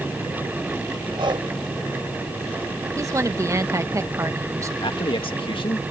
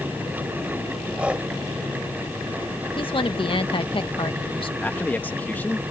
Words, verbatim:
He's one of the anti-pet carnivores. After the execution,